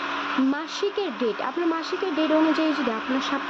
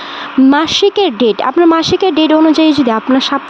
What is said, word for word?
মাসিকের ডেট, আপনার মাসিকের ডেট অনুযায়ী যদি আপনার সাপ্তাহিক